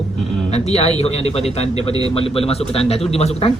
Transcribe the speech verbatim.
Mm-hmm. Nanti air yang daripada tanda, daripada boleh masuk ke tanda tu dia masuk ke tangki.